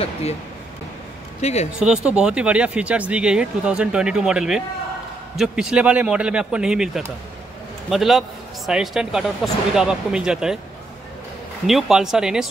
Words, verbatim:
सकती है। ठीक है, सो दोस्तों बहुत ही बढ़िया फीचर्स दी गई है two thousand twenty two model में, जो पिछले वाले मॉडल में आपको नहीं मिलता था। मतलब साइड स्टैंड कटआउट का सुविधा अब आपको मिल जाता है न्यू पल्सर एन एस